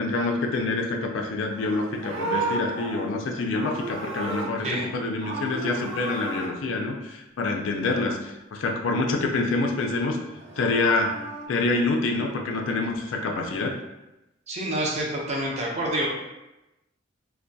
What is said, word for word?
tendríamos que tener esta capacidad biológica, por decir así, o no sé si biológica, porque a lo mejor ese tipo de dimensiones ya superan la biología, ¿no? Para entenderlas. O sea, por mucho que pensemos, pensemos, sería, sería inútil, ¿no? Porque no tenemos esa capacidad. Sí, no, estoy totalmente de acuerdo. Digo,